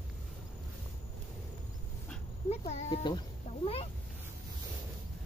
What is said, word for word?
Nước là đủ mát.